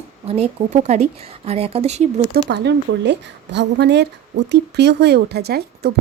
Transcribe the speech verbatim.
অনেক উপকারী। আর একাদশী ব্রত পালন করলে ভগবানের অতি প্রিয় হয়ে ওঠা যায়। তো